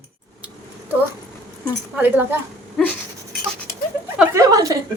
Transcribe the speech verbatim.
তো ভালো লাগা হাতে ভালো